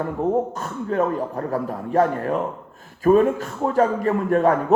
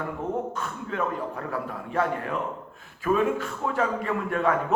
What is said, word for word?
하는 거고 큰 교회라고 역할을 감당하는 게 아니에요. 교회는 크고 작은 게 문제가 아니고